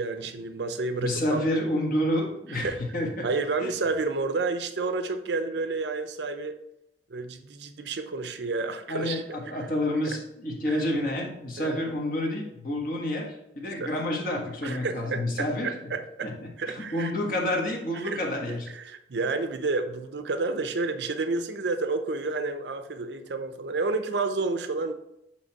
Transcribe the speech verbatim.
Yani şimdi masayı bırakıp... Misafir umduğunu... Hayır, ben misafirim orada. İşte ona çok geldi böyle ya, ev sahibi böyle ciddi ciddi bir şey konuşuyor ya. Hani atalarımız ihtiyaca binaen misafir umduğunu değil, bulduğunu yer. Bir de gramajı da artık söylemek lazım. Misafir umduğu kadar değil, bulduğu kadar yer. Yani bir de bulduğu kadar da şöyle bir şey demiyorsun ki zaten, o koyuyor hani afiyet olsun, iyi tamam falan. E onunki fazla olmuş olan